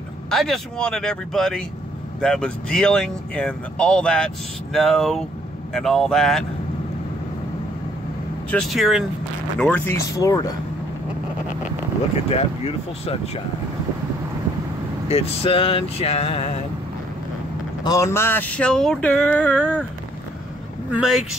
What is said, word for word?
I just wanted everybody that was dealing in all that snow and all that, just here in Northeast Florida. Look at that beautiful sunshine. It's sunshine on my shoulder. Makes